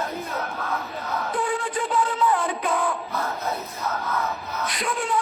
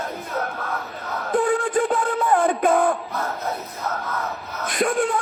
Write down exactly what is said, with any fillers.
তরুণ যুবর মার্কা